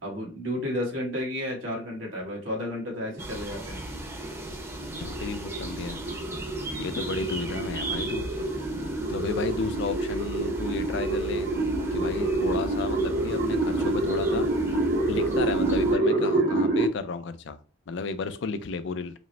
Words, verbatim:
अब ड्यूटी दस घंटे की है, चार घंटे ट्रैवल, चौदह घंटे तो ऐसे चले जाते हैं। सही पसंद है, ये तो बड़ी दुविधा में है भाई तू। तो भाई भाई दूसरा ऑप्शन तू ये ट्राई कर ले कि भाई थोड़ा सा मतलब कि अपने खर्चों पे थोड़ा सा लिखता रहे, मतलब एक बार मैं कहाँ कहाँ पे कर रहा हूँ खर्चा, मतलब एक बार उसको लिख ले पूरी